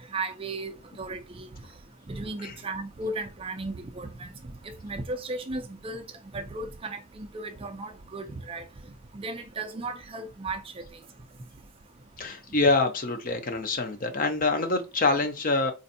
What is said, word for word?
highway authority, between the transport and planning departments. If metro station is built but roads connecting to it are not good, right, then it does not help much, I think. Yeah, absolutely. I can understand with that. And uh, another challenge uh,